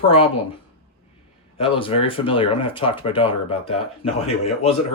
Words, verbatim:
problem. That looks very familiar. I'm gonna have to talk to my daughter about that. No, anyway, it wasn't her.